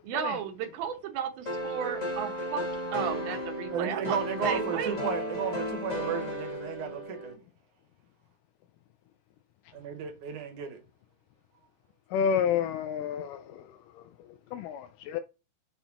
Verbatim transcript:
Yo, the Colts about to score a fucking. Oh, that's a replay. They're going, they're going for a two point. They're going for a two point conversion because they ain't got no kicker. And they did. They didn't get it. Uh, come on, Jet.